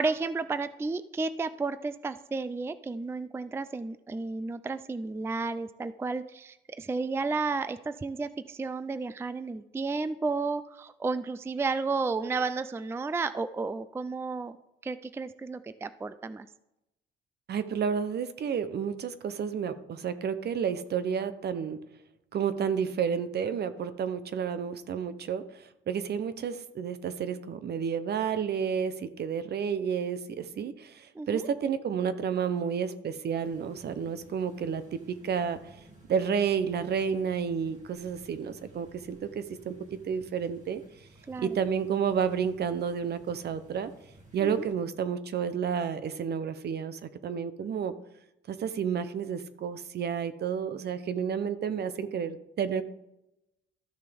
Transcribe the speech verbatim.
Por ejemplo, para ti, ¿qué te aporta esta serie que no encuentras en en otras similares? Tal cual, ¿sería la esta ciencia ficción de viajar en el tiempo o inclusive algo una banda sonora o o o cómo qué qué crees que es lo que te aporta más? Ay, pues la verdad es que muchas cosas me ap o sea, creo que la historia tan como tan diferente me aporta mucho, la verdad me gusta mucho, porque sí hay muchas de estas series como medievales y que de reyes y así, pero Ujú. esta tiene como una trama muy especial, ¿no? O sea, no es como que la típica del rey, la reina y cosas así, ¿no? O sea, como que siento que sí está un poquito diferente y Claro. también cómo va brincando de una cosa a otra. Y algo Ujú. que me gusta mucho es la escenografía, o sea, que también como todas estas imágenes de Escocia y todo, o sea, genuinamente me hacen querer tener